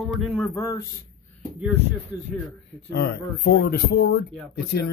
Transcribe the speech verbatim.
Forward and reverse. Gear shift is here. It's in All right. reverse. Forward right is forward. Yeah, it's in